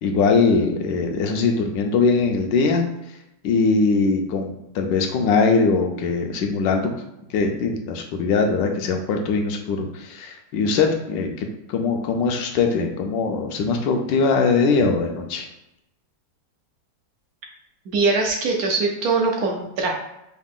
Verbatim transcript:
Igual, eh, eso sí, durmiendo bien en el día y con, tal vez con aire o que simulando que, que la oscuridad, ¿verdad? Que sea un cuarto bien oscuro. ¿Y usted, eh, qué- cómo, cómo es usted? eh? ¿Cómo, usted es más productiva de día o de noche? Vieras que yo soy todo lo contrario.